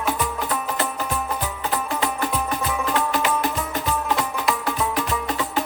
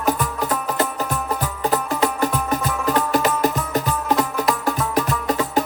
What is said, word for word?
(no speech)